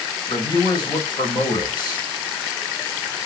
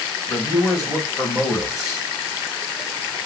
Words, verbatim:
Reviewers look for motives.